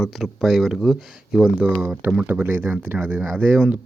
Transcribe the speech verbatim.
ರೂಪಾಯಿವರೆಗೂ ಈ ಒಂದು ಟೊಮೊಟೊ ಬೆಲೆ ಇದೆ ಅಂತ ಹೇಳಿದೆ. ಅದೇ ಒಂದು